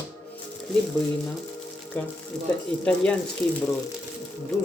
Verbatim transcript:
хлібина, італійський брод.